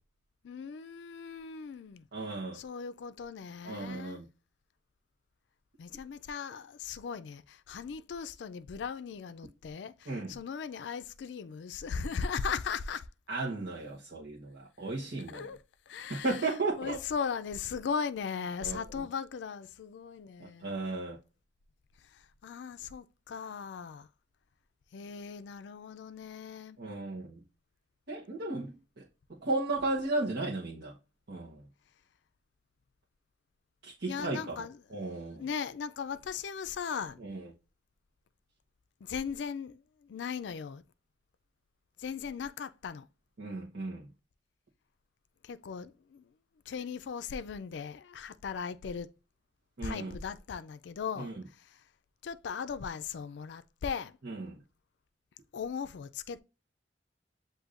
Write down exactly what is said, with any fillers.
うーん、うん。そういうことね。うん。めちゃめちゃすごいね。ハニートーストにブラウニーが乗って、うん。その上にアイスクリームすあんのよ、そういうのが。美味しいのよ。美味しそうだね。すごいね。砂糖うん。爆弾、すごいうね。ん。ああ、そっか。えー、なるほどね。うん。え、でも、えこんな感じなんじゃないのみんな。うん。聞きいや、なんか、たいかも。うん。ね、なんか私はさ、うん。全然ないのよ。全然なかったの。うん。うん。結構、にじゅうよじかんで働いてるタイプうん。だったんだけど、うん。ちょっとアドバイスをもらって、うん。オンオフをつけ